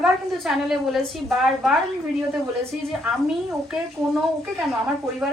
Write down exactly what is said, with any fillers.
এবার কিন্তু চ্যানেলে বলেছি, বারবার আমি ভিডিওতে বলেছি যে আমি ওকে কোনো ওকে কেন আমার পরিবার